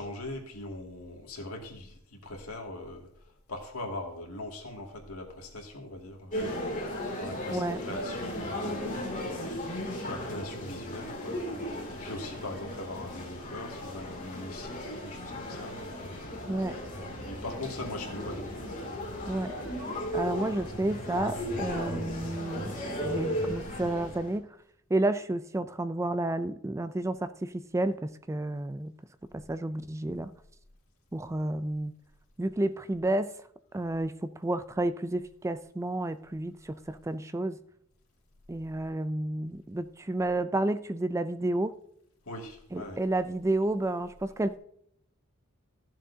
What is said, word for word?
changer. Et puis on, c'est vrai qu'ils préfèrent euh, parfois avoir l'ensemble en fait, de la prestation, on va dire. Ouais. La création, la création visuelle. Et puis aussi par exemple avoir un développeur, si on a une site, des choses comme ça. Ouais. Et par contre ça moi je fais pas. Ouais. Alors moi je fais ça, euh, j'ai commencé ces dernières années. Et là, je suis aussi en train de voir la, l'intelligence artificielle parce que, parce que passage obligé là. Pour, euh, vu que les prix baissent, euh, il faut pouvoir travailler plus efficacement et plus vite sur certaines choses. Et euh, tu m'as parlé que tu faisais de la vidéo. Oui. Ouais. Et, et la vidéo, ben, je pense qu'elle